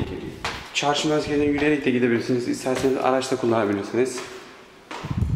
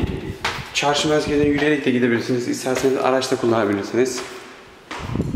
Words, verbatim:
Çarşı merkezine yürüyerek de gidebilirsiniz. İsterseniz araçta kullanabilirsiniz.